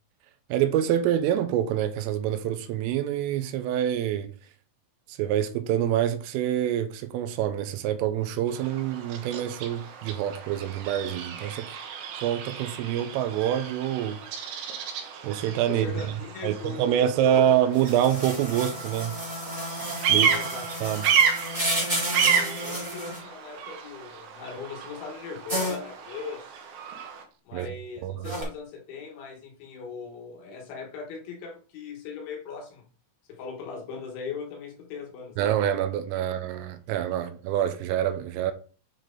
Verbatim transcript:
Aí depois você vai perdendo um pouco, né? Que essas bandas foram sumindo e você vai, você vai escutando mais o que você, o que você consome, né? Você sai pra algum show, você não, não tem mais show de rock, por exemplo, em barzinho. Então você volta a consumir ou pagode ou, ou sertanejo, né? Aí você começa a mudar um pouco o gosto, né? Meio que engraçado. Criança, na época do mais novo, assim, gostava de Nirvana, Muse, Mas, mas não sei quantos anos você tem, mas enfim, o, essa época eu acredito que, que seja meio próximo. Você falou pelas bandas aí, eu também escutei as bandas. não, é na, na, é, não, é lógico, já era, já